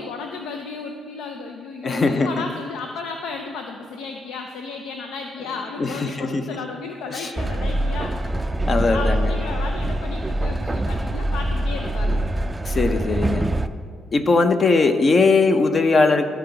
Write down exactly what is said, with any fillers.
உடைஞ்ச மாதிரியே ஒரு ஃபீல் ஆகுது. ஐய்யய்யோ! எப்படா சொல்லு அப்ப அப்ப எடுத்து பார்த்துப்போம். சரியாயிட்டியா? சரியாயிட்டியா? நல்லா இருக்கியா? அப்படின்னு சொல்லாத மாரி கலாய்ப்பா கலாய்ப்பியா? அதான் அதாங்க. என்ன பண்ணிட்டு இருக்க? அப்படின்னு சொல்லி பார்த்துக்கிட்டே இருப்பாரு. சரி, சரிங்க. இப்போ வந்துட்டு ஏஐ உதவியாளர்